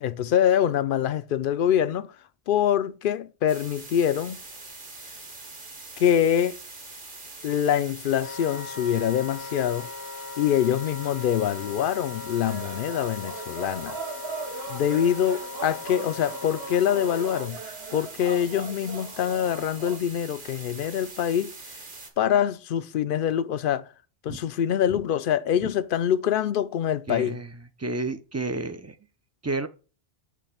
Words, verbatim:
Esto se debe a una mala gestión del gobierno porque permitieron que la inflación subiera demasiado y ellos mismos devaluaron la moneda venezolana. Debido a que, o sea, ¿por qué la devaluaron? Porque ellos mismos están agarrando el dinero que genera el país para sus fines de lucro, o sea, pues sus fines de lucro, o sea, ellos se están lucrando con el país. Que, que, que, que